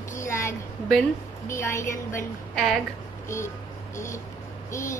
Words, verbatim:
Lag. Bin. B I N bin. Egg. E E E